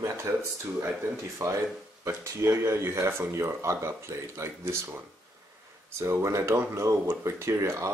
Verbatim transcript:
Methods to identify bacteria you have on your agar plate, like this one. So when I don't know what bacteria are